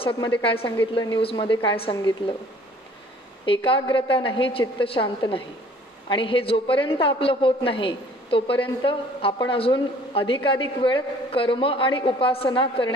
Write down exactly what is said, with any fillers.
मध्ये काय सांगितलं, न्यूजमध्ये काय सांगितलं, एकाग्रता नाही, चित्त शांत नाही. आणि हे जोपर्यंत आपलं होत नाही तोपर्यंत आपण अजून अधिकाधिक वेळ कर्म आणि उपासना करणे